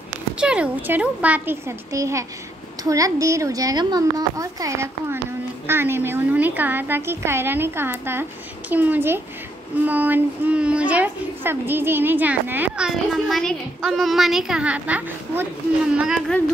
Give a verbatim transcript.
चलो चलो बातें करते हैं, थोड़ा देर हो जाएगा। मम्मा और कायरा को आने आने में उन्होंने कहा था कि कायरा ने कहा था कि मुझे मुझे सब्जी देने जाना है और मम्मा ने और मम्मा ने कहा था वो मम्मा का घर